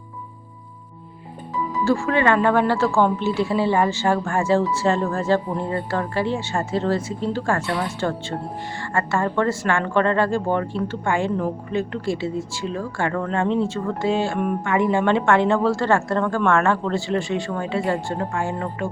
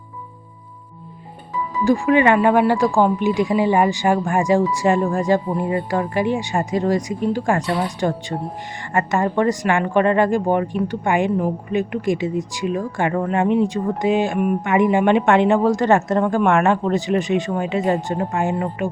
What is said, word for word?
দুপুরে রান্নাবান্না তো কমপ্লিট। এখানে লাল শাক ভাজা, উচ্ছে আলু ভাজা, পনিরের তরকারি আর সাথে রয়েছে কিন্তু কাঁচা মাছ চচ্চড়ি। আর তারপরে স্নান করার আগে বর কিন্তু পায়ের নখগুলো একটু কেটে দিচ্ছিল, কারণ আমি নিচু হতে পারি না, মানে পারি না বলতে ডাক্তার আমাকে মানা করেছিল সেই সময়টা, যার জন্য পায়ের নখটা